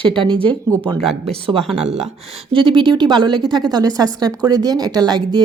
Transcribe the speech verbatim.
সেটা নিজে গোপন রাখবে। সুবহানাল্লাহ। যদি ভিডিওটি ভালো লেগে থাকে তাহলে সাবস্ক্রাইব করে দিন, একটা লাইক দিয়ে